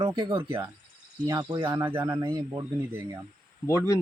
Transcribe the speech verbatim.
रोकेगा और क्या, यहाँ कोई आना जाना नहीं है, वोट भी नहीं देंगे हम, वोट भी